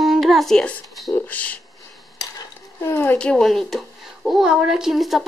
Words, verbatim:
Gracias. Uy. Ay, qué bonito. Uh, ahora quién está